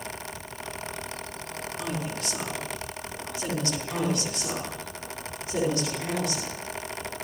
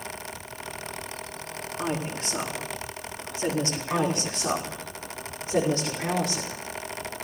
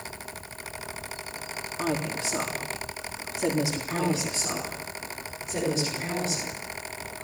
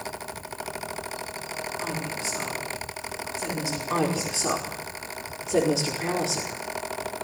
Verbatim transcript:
"I think so," said Mister I think so, said Mister Palliser.